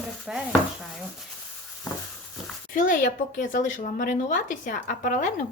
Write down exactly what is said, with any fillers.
добре перемішаю. Філе я поки залишила маринуватися, а паралельно